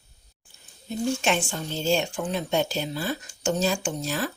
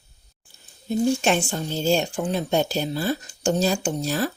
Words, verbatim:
မိမိကင်ဆောင်နေတဲ့ဖုန်းနံပါတ်ထဲမှာ ၃ ၃ ၃